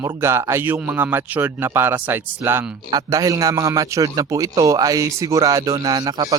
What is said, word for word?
murga ay yung mga matured na parasites lang. At dahil nga mga matured na po ito ay sigurado na nakapag